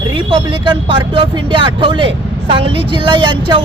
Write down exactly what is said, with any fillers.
Republican party of India Athawale Sangli जिल्हा यांच्या